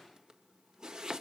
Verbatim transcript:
(no speech)